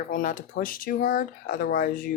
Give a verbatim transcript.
Careful not to push too hard, otherwise you